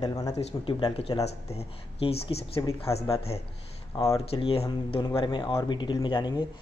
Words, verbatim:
डलवाना तो इसमें ट्यूब डाल के चला सकते हैं, ये इसकी सबसे बड़ी खास बात है। और चलिए हम दोनों के बारे में और भी डिटेल में जानेंगे।